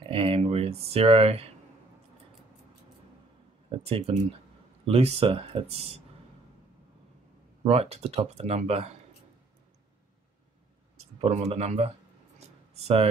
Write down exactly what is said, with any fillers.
and with zero, it's even looser. It's right to the top of the number, to the bottom of the number. So